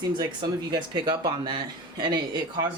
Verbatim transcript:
Seems like some of you guys pick up on that, and it, it causes